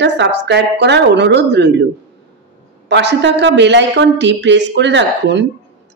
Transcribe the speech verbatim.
একটা সাবস্ক্রাইব করার অনুরোধ রইল। পাশে থাকা বেল আইকনটি প্রেস করে রাখুন